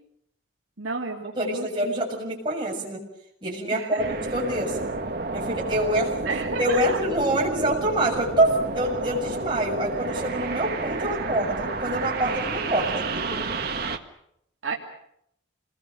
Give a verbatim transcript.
Não, eu vou Motorista de ônibus já tudo me conhece, né? E eles me acordam antes que eu desça. Minha filha, eu, erro, eu entro no ônibus automático, eu, tô, eu, eu desmaio. Aí quando eu chego no meu ponto, eu acordo. Quando eu não acordo, eu não acordo.